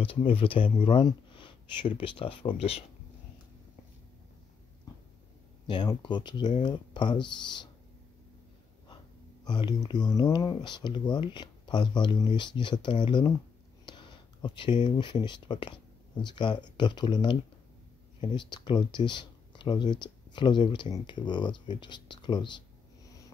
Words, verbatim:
Every time we run, should be start from this one. Now go to the path value ሊሆነው ያስፈልጋል path value ነው እየሰጠን ያለ ነው okay we finished በቃ እዚህ ጋር ገብቶልናል finished close this close it close everything but we just close